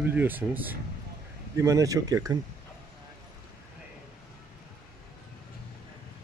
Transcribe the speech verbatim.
Biliyorsunuz limana çok yakın.